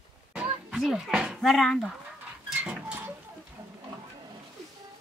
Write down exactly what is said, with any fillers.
Zio, verrando.